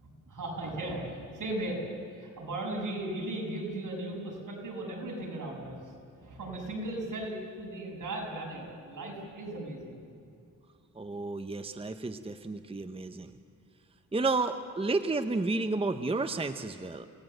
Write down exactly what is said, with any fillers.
Yeah, same here. Biology really gives you a new perspective on everything around us. From a single cell to the entire planet, life is amazing. Oh, yes, life is definitely amazing. You know, lately I've been reading about neuroscience as well.